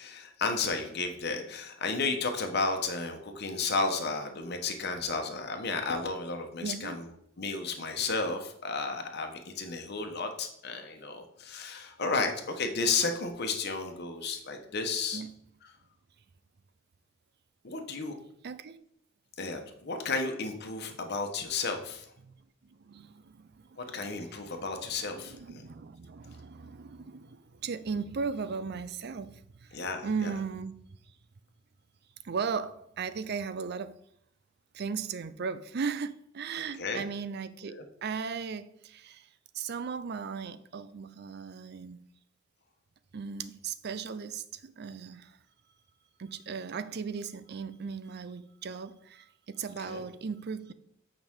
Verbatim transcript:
answer you gave there. I know you talked about um, cooking salsa, the Mexican salsa. I mean, I, I love a lot of Yeah. Mexican meals myself. Uh, I've eaten a whole lot, uh, you know. All right. Okay. The second question goes like Yeah. this: What do you, Okay. uh, what can you improve about yourself? What can you improve about yourself? You know? To improve about myself. Yeah. Yeah. Mm, well, I think I have a lot of things to improve. I Okay. mean, I could, I some of my of my mm, specialist uh, j- uh, activities in, in in my job. It's Okay. about improvement.